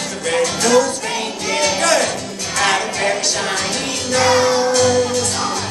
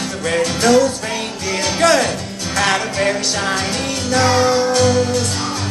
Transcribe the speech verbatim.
The red-nosed reindeer, good, had a very shiny nose.